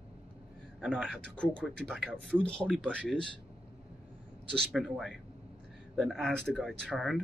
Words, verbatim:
and I had to crawl quickly back out through the holly bushes to sprint away. Then as the guy turned,